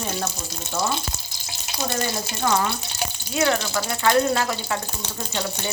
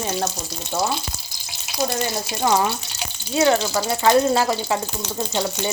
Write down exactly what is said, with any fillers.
எண்ணெய் போட்டுக்கிட்டோம். கூடவே என்ன செய்யணும், ஜீரகம் பாருங்கள், கடுகுன்னா கொஞ்சம் கடுக்கு முடுக்குன்னு சில பிள்ளைகள்